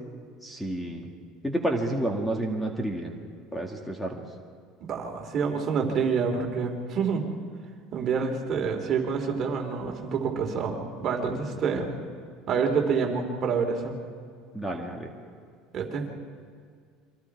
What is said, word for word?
Sí. ¿Qué te parece si jugamos más bien una trivia para desestresarnos? Va, va, sí, vamos a una trivia porque enviar este, sigue con este tema, no, es un poco pesado. Va, entonces, este, a ver qué te llamo para ver eso. Dale, dale. Fíjate.